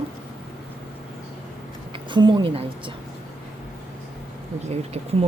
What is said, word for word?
구멍이 나 있죠. 여기가 이렇게 구멍